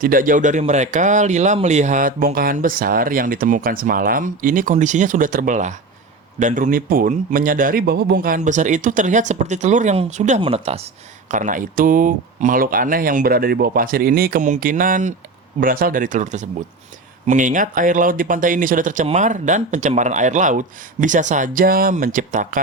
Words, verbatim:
Tidak jauh dari mereka, Lila melihat bongkahan besar yang ditemukan semalam. Ini kondisinya sudah terbelah. Dan Rooney pun menyadari bahwa bongkahan besar itu terlihat seperti telur yang sudah menetas. Karena itu, makhluk aneh yang berada di bawah pasir ini kemungkinan berasal dari telur tersebut. Mengingat air laut di pantai ini sudah tercemar dan pencemaran air laut bisa saja menciptakan